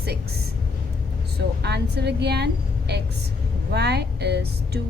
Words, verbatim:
six. So answer again, x y is two